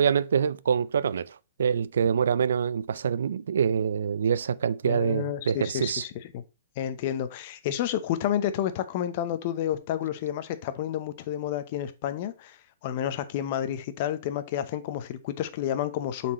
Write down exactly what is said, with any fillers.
obviamente con cronómetro, el que demora menos en pasar eh, diversas cantidades de, de sí, ejercicios. Sí, sí, sí, sí. Entiendo. Eso es justamente esto que estás comentando tú de obstáculos y demás, se está poniendo mucho de moda aquí en España, o al menos aquí en Madrid y tal, el tema que hacen como circuitos que le llaman como sur